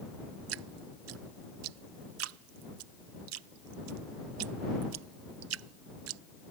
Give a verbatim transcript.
(no speech)